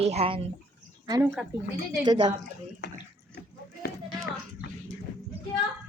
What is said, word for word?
kapihan. Anong kapihan? Ito daw.